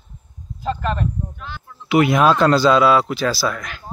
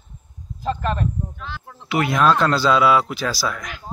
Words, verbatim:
तो यहाँ का नज़ारा कुछ ऐसा है।